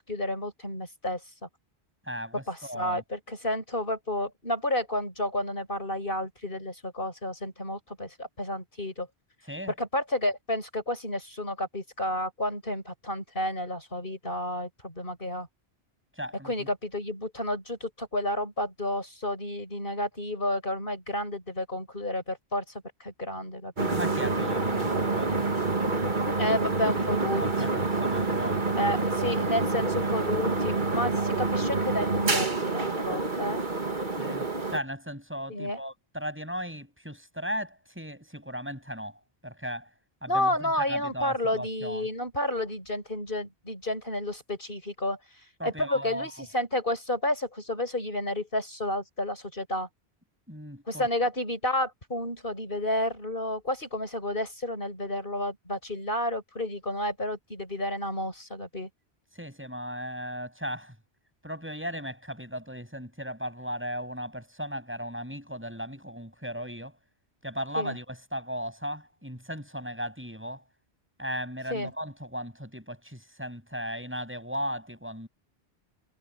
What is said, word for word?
chiudere molto in me stessa. Ah, Lo passai, questo... perché sento proprio, ma pure con Gio quando ne parla agli altri delle sue cose, lo sente molto pes- appesantito. Sì? Perché a parte che penso che quasi nessuno capisca quanto è impattante è nella sua vita il problema che ha. Cioè, E quindi, capito, gli buttano giù tutta quella roba addosso di, di negativo che ormai è grande e deve concludere per forza perché è grande, capito? ma chi è quello che dice queste cose? Eh, vabbè, un po' tutti. Queste persone un po'... Eh, sì, nel senso un po' tutti, ma si capisce anche dai commenti tante volte, Sì. Cioè, nel senso, eh. Sì. tipo, tra di noi più stretti, sicuramente no, perché abbiamo No, no, sempre io non capito la parlo di, situazione. non parlo di gente, in ge- di gente nello specifico, è Proprio, proprio che lui si sente questo peso e questo peso gli viene riflesso dal- dalla società. mm, Questa purtroppo, negatività, appunto, di vederlo, quasi come se godessero nel vederlo va- vacillare, oppure dicono, eh, però ti devi dare una mossa, capi? sì, sì, ma eh, cioè, proprio ieri mi è capitato di sentire parlare una persona che era un amico dell'amico con cui ero io, che Sì, parlava di questa cosa in senso negativo e mi rendo sì, conto quanto tipo ci si sente inadeguati,